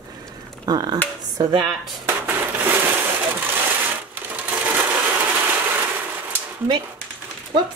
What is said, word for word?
Uh, so that mix, whoops,